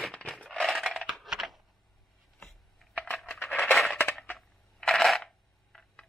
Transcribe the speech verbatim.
(no speech)